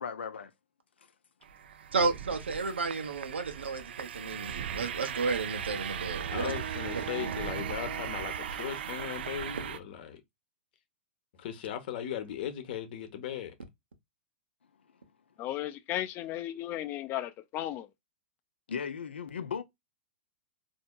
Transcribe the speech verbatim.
Right, right, right. So, so to everybody in the room, what does no education mean to you? Let's, let's go ahead and nip that in the bed. No education, like, y'all talking about like a trust fund, baby, or like, cause shit, I feel like you gotta be educated to get the bag. No education, maybe you ain't even got a diploma. Yeah, you, you, you boom.